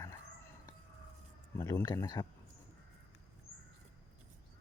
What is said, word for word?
มาลุ้นกันนะครับ